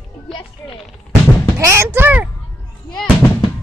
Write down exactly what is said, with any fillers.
Yesterday. Panther? Yeah.